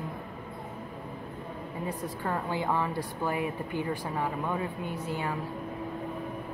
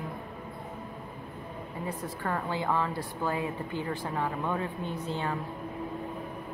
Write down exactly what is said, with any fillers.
And this is currently on display at the Petersen Automotive Museum.